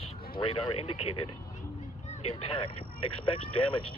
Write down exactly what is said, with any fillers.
Radar indicated. Impact. Expects damage